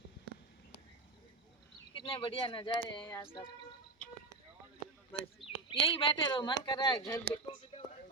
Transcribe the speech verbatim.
कितने बढ़िया नज़ारे हैं यहाँ सब। बस यही बैठे रहो, मन कर रहा है घर